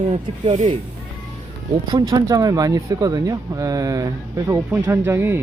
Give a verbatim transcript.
특별히 오픈 천장을 많이 쓰거든요. 에, 그래서 오픈 천장이